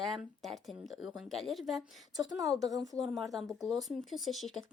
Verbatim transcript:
dərd telində uyğun gəlir və çoxdan aldığım Flormardan bu gloss mümkünsə şirkət